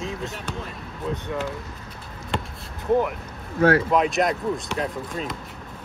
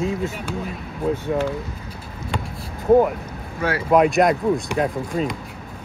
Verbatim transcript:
He was, he was uh, taught right. by Jack Bruce, the guy from Cream.